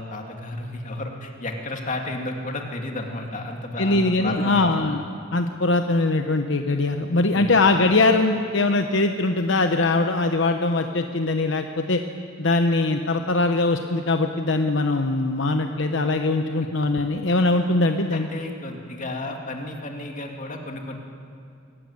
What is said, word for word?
పాతకాలం ఎవరు ఎక్కడ స్టార్ట్ అయిందో కూడా తెలీదనమాట. అంత బా తెలీదు అంత గానీ ఆ! పాతకాలం. అంత పురాతనమైనటువంటి గడియారం. మరి అంటే ఆ గడియారం ఏమైనా చరిత్ర ఉంటుందా? అది రావడం, అది వాడడం వచ్చొచ్చిందని, లేకపోతే దాన్ని తరతరాలుగా వస్తుంది కాబట్టి దాన్ని మనం మానట్లేదు అలాగే ఉంచుకుంటున్నామనని ఏమైనా ఉంటుందా అండి అంటే దానికి? కొద్దిగా ఫన్నీ ఫన్నీగా కూడా కొన్ని కొన్ని